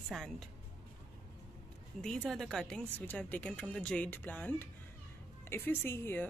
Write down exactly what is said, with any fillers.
sand. These are the cuttings which I have taken from the jade plant. If you see here,